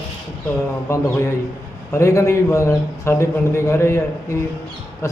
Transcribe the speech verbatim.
ਬੰਦ ਹੋਇਆ ਜੀ। ਹਰੇਕ ਦੀ ਸਾਡੇ ਪਿੰਡ ਦੇ ਕਹਿ ਰਹੇ ਆ ਕਿ